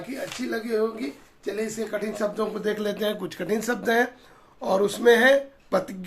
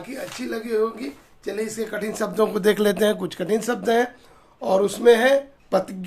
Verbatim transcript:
कि अच्छी लगी होगी। चलिए इसके कठिन शब्दों को देख लेते हैं। कुछ कठिन शब्द हैं और उसमें है प्रतिज्ञा।